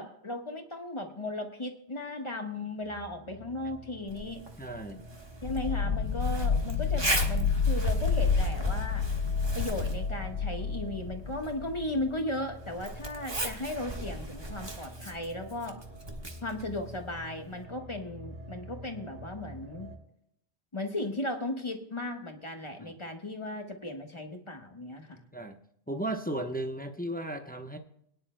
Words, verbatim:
เราก็ไม่ต้องแบบมลพิษหน้าดำเวลาออกไปข้างนอกทีนี้ใช่ใช่ไหมคะมันก็มันก็จะมันคือเราก็เห็นแหละว่าประโยชน์ในการใช้ อี วี มันก็มันก็มีมันก็เยอะแต่ว่าถ้าจะให้เราเสี่ยงถึงความปลอดภัยแล้วก็ความสะดวกสบายมันก็เป็นมันก็เป็นแบบว่าเหมือนเหมือนสิ่งที่เราต้องคิดมากเหมือนกันแหละในการที่ว่าจะเปลี่ยนมาใช้หรือเปล่าเนี้ยค่ะใช่ผมว่าส่วนหนึ่งนะที่ว่าทำให้